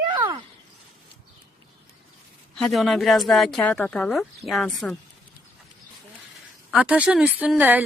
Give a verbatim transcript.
Hadi ona biraz daha kağıt atalım. Yansın. Ataşın üstünde